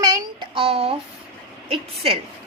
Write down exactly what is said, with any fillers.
of itself.